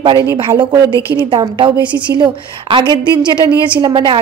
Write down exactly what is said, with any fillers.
পারিনি, ভালো করে দেখিনি, দামটাও বেশি ছিল। আগের দিন যেটা নিয়েছিলাম মানে